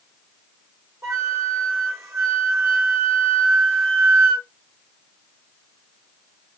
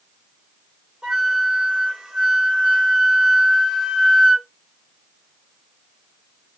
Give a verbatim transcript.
(no speech)